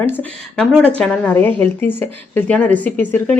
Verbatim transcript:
Friends நம்மளோட channel நிறைய healthy ஹெல்த்தியான ரெசிபிஸ் இருக்குது.